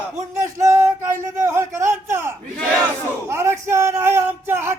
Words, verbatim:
पुण्यश्लोक अहिल्यादेवी होळकरांचा विजय असो. आरक्षण आहे आमच्या हक्क.